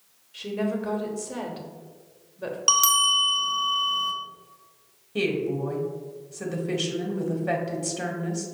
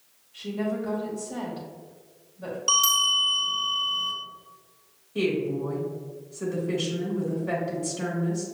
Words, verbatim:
She never got it said, but... "Here, boy," said the fisherman with affected sternness.